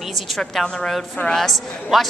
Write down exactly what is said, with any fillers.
Easy trip down the road for us. Watch